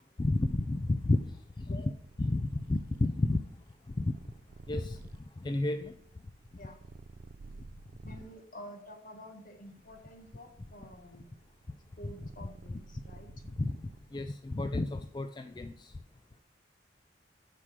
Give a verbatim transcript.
Yes, can you hear me? Yeah. Can we uh, talk about the importance of um, sports or games, right? Yes, importance of sports and games.